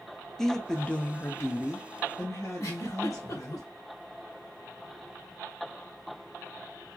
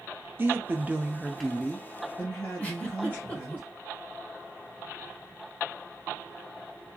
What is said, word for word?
He had been doing her duty and had, in consequence,